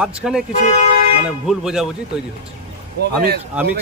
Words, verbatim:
মাঝখানে কিছু মানে ভুল বোঝাবুঝি তৈরি হচ্ছে। আমি আমি